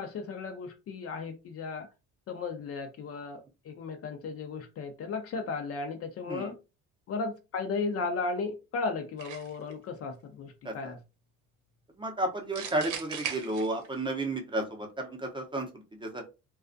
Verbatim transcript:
अशा सगळ्या गोष्टी आहेत, की ज्या समजल्या किंवा एकमेकांच्या ज्या गोष्टी आहेत त्या लक्षात आल्या आणि त्याच्यामुळं हं. बराच फायदाही झाला आणि कळालं, की बाबा ओव्हरऑल कसं असतात गोष्टी, काय कसं आहे. असतात. तर मग आपण जेव्हा शाळेत वगैरे गेलो, आपण नवीन मित्रासोबत, कारण कसं संस्कृती जसं